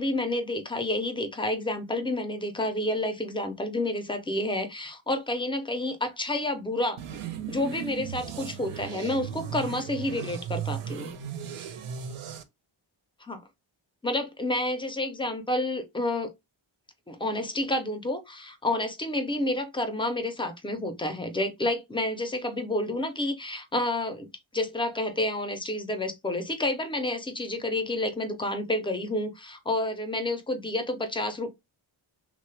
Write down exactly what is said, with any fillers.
भी मैंने देखा यही देखा है, एग्ज़ाम्पल भी मैंने देखा, रियल लाइफ़ एग्ज़ाम्पल भी मेरे साथ ये है और कहीं न कहीं अच्छा या बुरा, जो भी मेरे साथ कुछ होता है, मैं उसको कर्मा से ही रिलेट कर पाती हूँ। हाँ, मतलब मैं जैसे एग्ज़ाम्पल अ ऑनेस्टी का दूँ तो ऑनेस्टी में भी मेरा कर्मा मेरे साथ में होता है। जै लाइक मैं जैसे कभी बोल दूँ ना कि अ, जिस तरह कहते हैं honesty is the best policy. कई बार मैंने ऐसी चीज़ें करी है कि लाइक मैं दुकान पे गई हूँ और मैंने उसको दिया तो पचास रु